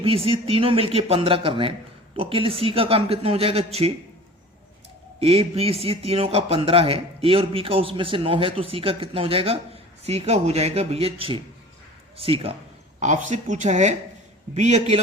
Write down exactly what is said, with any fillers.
B C तीनों मिलके पंद्रह कर रहे हैं तो अकेले सी का काम कितना हो जाएगा, छः। ए बी सी तीनों का पंद्रह है, ए और बी का उसमें से नौ है तो सी का कितना हो जाएगा, सी का हो जाएगा भैया छः। सी का आपसे पूछा है बी अकेला